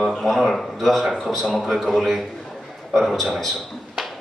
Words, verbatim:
মনৰ দুআষাৰ খুব চমুকৈ ক'বলৈ অনুৰোধ জনাইছোঁ।